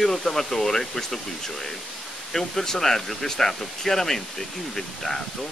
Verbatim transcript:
Il rottamatore, questo qui cioè, è un personaggio che è stato chiaramente inventato